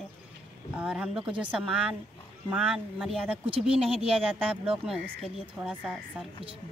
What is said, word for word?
और हम लोग को जो सम्मान मान मर्यादा कुछ भी नहीं दिया जाता है ब्लॉक में, उसके लिए थोड़ा सा सर कुछ